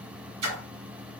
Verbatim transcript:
(no speech)